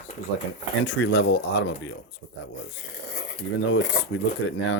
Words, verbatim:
This was like an entry-level automobile. That's what that was. Even though it's, we look at it now